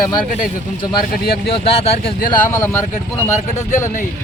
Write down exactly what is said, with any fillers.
Market आहे तुमचं market एक दिवस दहा तारखेच दिलं आम्हाला मार्केट पुन्हा मार्केटच दिलं नाही.